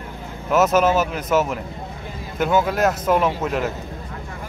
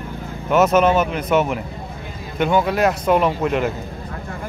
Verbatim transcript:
Ta salomat bo'ling, sog' bo'ling. Telefon qilay, yaxshi sog'lom qo'ylar ekan.